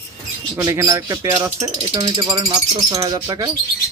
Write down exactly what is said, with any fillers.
এখন এখানে আরেকটা পেয়ার আছে, এটা নিতে পারেন মাত্র ছয় হাজার টাকায়।